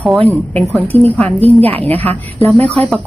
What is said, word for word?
คนเป็นคนที่มีความยิ่งใหญ่นะคะแล้วไม่ค่อยประ